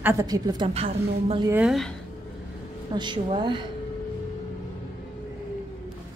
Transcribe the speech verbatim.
Other people have done paranormal, yeah. Not sure.